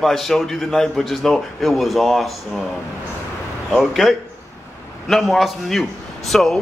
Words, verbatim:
I showed you the night, but just know it was awesome. Okay? Nothing more awesome than you. So